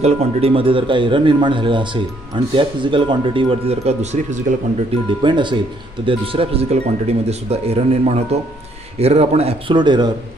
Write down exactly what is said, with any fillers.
Physical क्वांटिटीमध्ये जर का एरर निर्माण झालेला असेल आणि त्या फिजिकल क्वांटिटीवरती जर का दुसरी फिजिकल क्वांटिटी डिपेंड असेल तर त्या दुसऱ्या फिजिकल क्वांटिटीमध्ये सुद्धा एरर निर्माण होतो. एरर आपण ॲब्सोल्यूट एरर